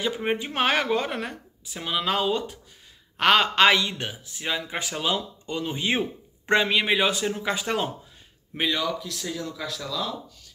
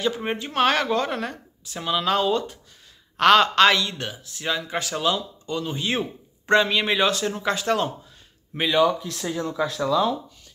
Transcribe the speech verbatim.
Dia primeiro de maio agora, né? Semana na outra. A, a ida, se vai no Castelão ou no Rio, pra mim é melhor ser no Castelão. Melhor que seja no Castelão.